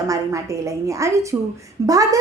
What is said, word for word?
તમારી માટે લઈને આવી છું. ભાદર